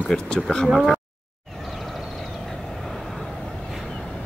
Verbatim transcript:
Búnker, Cajamarca.